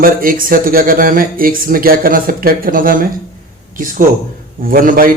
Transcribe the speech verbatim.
number x है तो क्या करना है हमें, एक्स में क्या करना, सब्ट्रैक्ट करना था हमें, किसको, वन बाई